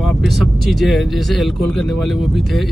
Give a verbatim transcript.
वहाँ पे सब चीजें जैसे एल्कोहल करने वाले वो भी थे।